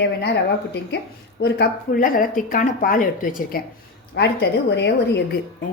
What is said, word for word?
தேவைன்னா ரவா புட்டிங்க்கு ஒரு கப் ஃபுல்லாக நல்லா திக்கான பால் எடுத்து வச்சுருக்கேன். அடுத்தது ஒரே ஒரு எக்கு,